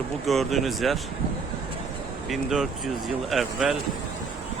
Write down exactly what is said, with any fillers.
Bu gördüğünüz yer bin dört yüz yıl evvel